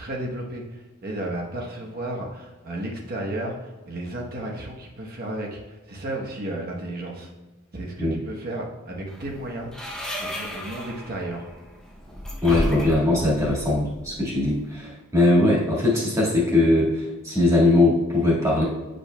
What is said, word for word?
très développé. Et elle va percevoir euh, l'extérieur et les interactions qu'ils peuvent faire avec. C'est ça aussi euh, l'intelligence. C'est ce que tu peux faire avec tes moyens dans le monde extérieur. Ouais, je vois bien, non, c'est intéressant ce que tu dis. Mais ouais, en fait, c'est ça, c'est que si les animaux pouvaient parler,